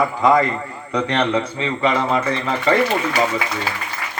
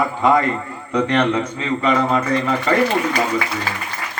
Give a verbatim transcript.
થાય તો ત્યાં લક્ષ્મી ઉકાળા માટે એમાં કઈ મોટી બાબત છે?